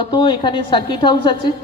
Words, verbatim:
তো এখানে circuit house আছে।